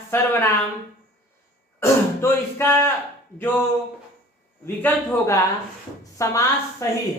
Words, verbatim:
सर्वनाम। तो इसका जो विकल्प होगा समास सही है।